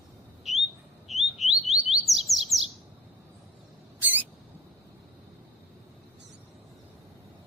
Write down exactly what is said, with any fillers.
(no speech)